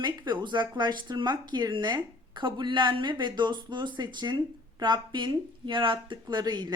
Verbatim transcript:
ve uzaklaştırmak yerine kabullenme ve dostluğu seçin Rabbin yarattıkları ile.